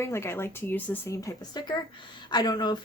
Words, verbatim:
Like, I like to use the same type of sticker. I don't know if